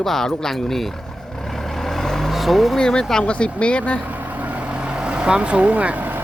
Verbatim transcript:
หรือเปล่าลูกรังอยู่นี่สูงนี่ไม่ต่ำกว่าสิบเมตรนะความสูงอ่ะ